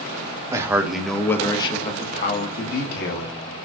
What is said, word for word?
I hardly know whether I shall have the power to detail it.